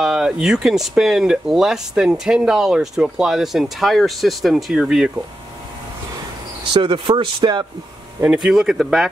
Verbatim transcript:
Uh, you can spend less than ten dollars to apply this entire system to your vehicle. So the first step, and if you look at the back